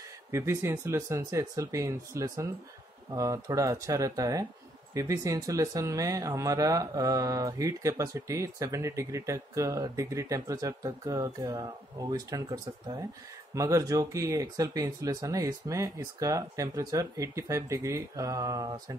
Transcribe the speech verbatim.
PPC insulation से एक्सएलपी insulation थोड़ा अच्छा रहता है। पीपीसी इंसुलेशन में हमारा हीट कैपेसिटी सत्तर डिग्री तक डिग्री टेम्परेचर तक वो स्टैंड कर सकता है, मगर जो कि एक्सएलपी इंसुलेशन है इसमें इसका टेम्परेचर पचासी डिग्री